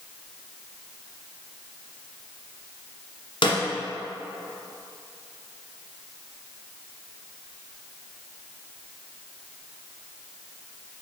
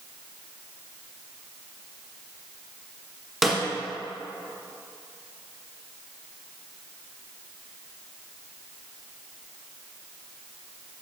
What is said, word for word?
(no speech)